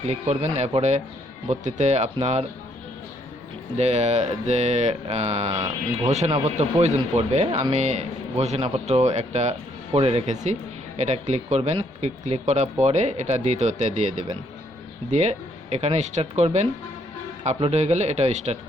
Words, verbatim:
Click করবেন। এরপরে ভর্তিতে আপনার যে যে ঘোষণাপত্র প্রয়োজন পড়বে, আমি ঘোষণাপত্র একটা করে রেখেছি, এটা ক্লিক করবেন। ক্লিক করার পরে এটা দ্বিতীয়তে দিয়ে দেবেন, দিয়ে এখানে স্টার্ট করবেন। আপলোড হয়ে গেলে এটা স্টার্ট